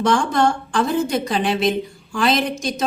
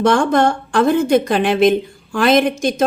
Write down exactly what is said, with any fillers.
பாபா அவரது கனவில் ஆயிரத்தி